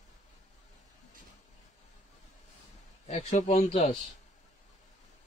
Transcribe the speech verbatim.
একশো পঞ্চাশ